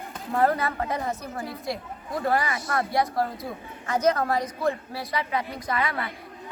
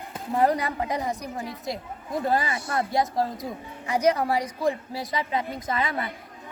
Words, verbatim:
મારું નામ પટેલ હસીમ હનીફ છે. હું ધોરણ આઠમાં અભ્યાસ કરું છું. આજે અમારી સ્કૂલ મેશ્રાત પ્રાથમિક શાળામાં